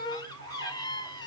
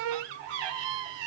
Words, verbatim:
(no speech)